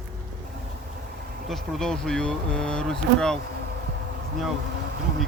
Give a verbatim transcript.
Тож продовжую, розібрав, зняв другий